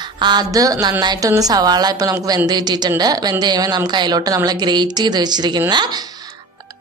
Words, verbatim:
അത് നന്നായിട്ടൊന്ന് സവാള ഇപ്പം നമുക്ക് വെന്ത് കിട്ടിയിട്ടുണ്ട്. വെന്ത് കഴിയുമ്പോൾ നമുക്ക് അതിലോട്ട് നമ്മൾ ഗ്രേറ്റ് ചെയ്ത് വെച്ചിരിക്കുന്ന